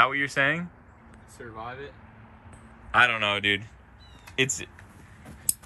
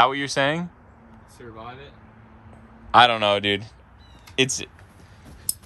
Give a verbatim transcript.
that what you're saying? Survive it? I don't know, dude. It's